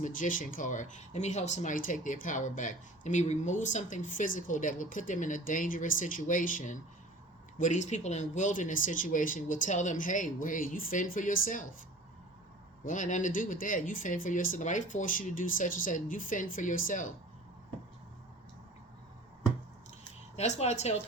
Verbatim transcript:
Magician card. Let me help somebody take their power back. Let me remove something physical that will put them in a dangerous situation, where these people in a wilderness situation will tell them, hey, wait, you fend for yourself. Well, it had nothing to do with that. You fend for yourself. Nobody forced you to do such and such. You fend for yourself. That's why I tell